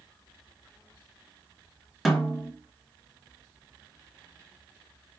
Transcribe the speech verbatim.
(no speech)